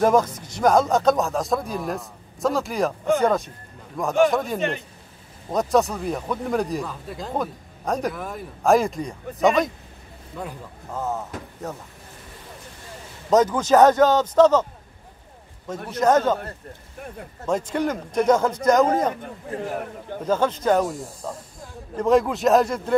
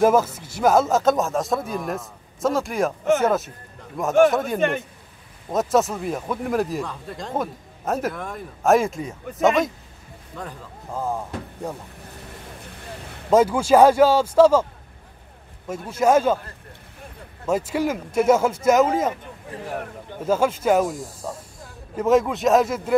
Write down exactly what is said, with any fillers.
دابا خصك تجمع على الاقل واحد عشرة ديال الناس. تصنت ليا السي رشيد واحد عشرة ديال الناس وغتصل بيا. خذ النمره ديالي، خذ عندك، عيط ليا صافي. مرحبا. اه يلا باغي تقول شي حاجه مصطفى؟ باغي تقول شي حاجه؟ باغي تتكلم؟ انت داخل في التعاونيه؟ داخل في التعاونيه صافي. كيبغي يقول شي حاجه الدراري